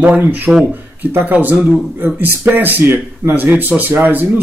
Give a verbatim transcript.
morning show que está causando espécie nas redes sociais e nos